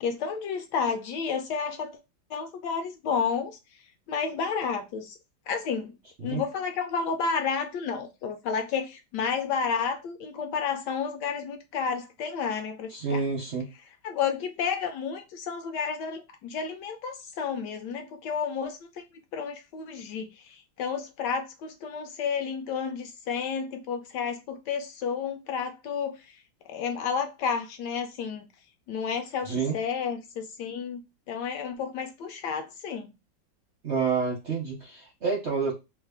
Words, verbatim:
Questão de estadia, você acha até uns lugares bons, mais baratos. Assim, não vou Sim. falar que é um valor barato, não. Eu vou falar que é mais barato em comparação aos lugares muito caros que tem lá, né, para ficar. Sim, sim. Agora, o que pega muito são os lugares da- de alimentação mesmo, né? Porque o almoço não tem muito para onde fugir. Então, os pratos costumam ser ali em torno de cento e poucos reais por pessoa, um prato é, à la carte, né? Assim, não é Sim. self-service, assim. Então, é um pouco mais puxado, sim. Ah, entendi. É, então,